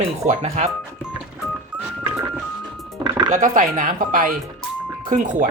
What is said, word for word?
หนึ่งขวดนะครับแล้วก็ใส่น้ำเข้าไปครึ่งขวด